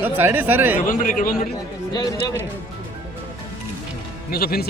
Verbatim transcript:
ಸೈಡಿ ಸರಿ ಬಂದ್ಬಿಡ್ರಿ ಬಂದ್ಬಿಡ್ರಿ ನೀವು ಸ್ವಲ್ಪ